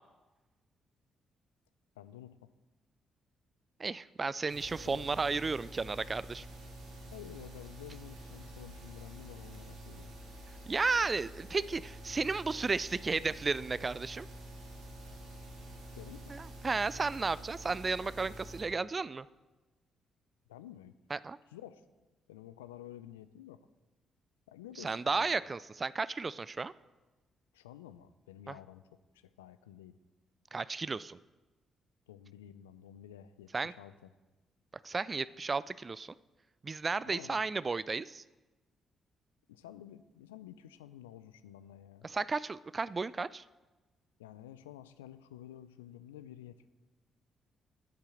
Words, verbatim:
Ben de unutmam. Eh, ben senin için fonları ayırıyorum kenara kardeşim. Yani peki senin bu süreçteki hedeflerin ne kardeşim? He, sen ne yapacaksın? Sen de yanıma karın kasıyla geleceksin mi? Ben mi? He, zor. Benim o kadar öyle bir niyetim yok. Sen daha yakınsın. Sen kaç kilosun şu an? Şu anda mı? Benim yavrum çok yüksek. Daha yakın değil. Kaç kilosun? Dombiriyim ben. Dombire yetmiş altı. Sen, bak sen yetmiş altı kilosun. Biz neredeyse aynı boydayız. Sen de bir, sen bir iki üç santim daha uzunsun benden ya. Sen kaç, kaç boyun kaç? Yani en son askerlik şubede ölçüldüğümde bir yetmiş.